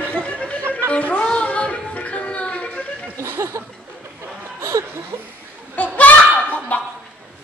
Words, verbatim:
Здорово, канал.